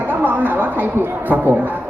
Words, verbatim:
ต้องลองหาว่าใครผิดครับผม